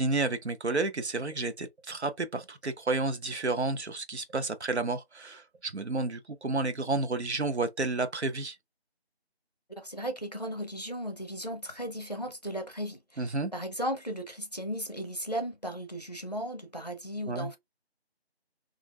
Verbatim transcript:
dîner avec mes collègues et c'est vrai que j'ai été frappé par toutes les croyances différentes sur ce qui se passe après la mort. Je me demande du coup comment les grandes religions voient-elles l'après-vie? Alors c'est vrai que les grandes religions ont des visions très différentes de l'après-vie. Mhm. Par exemple, le christianisme et l'islam parlent de jugement, de paradis ou Ouais. d'enfer.